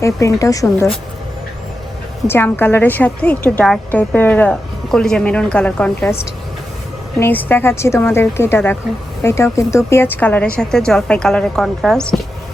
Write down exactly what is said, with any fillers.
এই প্রিন্টটাও সুন্দর, জাম কালারের সাথে একটু ডার্ক টাইপের কলিজা মেরুন কালার কন্ট্রাস্ট। নেক্সট দেখাচ্ছি তোমাদেরকে, এটা দেখো, এটাও কিন্তু পেঁয়াজ কালারের সাথে জলপাই কালারের কন্ট্রাস্ট।